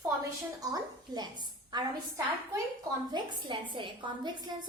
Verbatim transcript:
Formation on lens. আর আমি start করি convex লেন্সেৰে। Convex lens